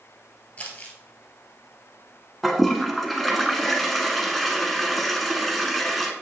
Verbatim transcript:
(no speech)